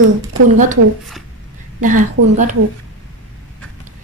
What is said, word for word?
คุณก็ทุกข์นะคะคุณก็ทุกข์